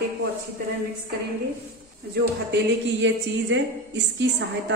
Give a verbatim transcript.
को अच्छी तरह मिक्स करेंगे। जो हथेली की ये चीज है इसकी सहायता